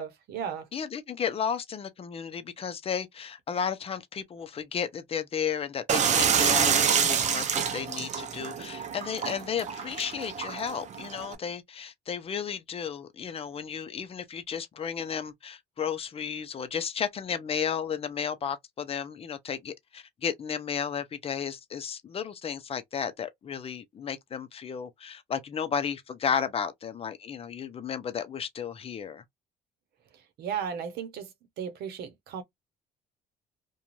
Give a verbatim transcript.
Yeah. Yeah, they can get lost in the community because they a lot of times people will forget that they're there and that they need to get out and do the work that they need to do. And they and they appreciate your help, you know, they they really do. You know, when you even if you're just bringing them groceries or just checking their mail in the mailbox for them, you know, take get getting their mail every day is is little things like that that really make them feel like nobody forgot about them. Like, you know, you remember that we're still here. Yeah, and I think just they appreciate com